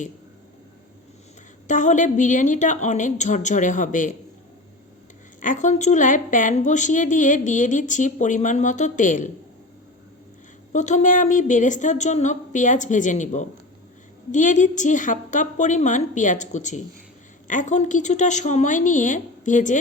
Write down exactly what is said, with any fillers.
তাহলে বিরিয়ানিটা অনেক ঝরঝরে হবে। এখন চুলায় প্যান বসিয়ে দিয়ে দিয়ে দিচ্ছি পরিমাণ মতো তেল। প্রথমে আমি বেরেস্তার জন্য পেঁয়াজ ভেজে নিব। দিয়ে দিচ্ছি হাফ কাপ পরিমাণ পেঁয়াজ কুচি। এখন কিছুটা সময় নিয়ে ভেজে